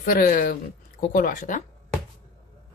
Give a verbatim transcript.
fără cocoloașă, da?